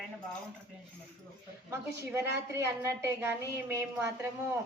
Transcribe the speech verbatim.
మాకు శివరాత్రి అన్నట్టే గానీ మేము మాత్రము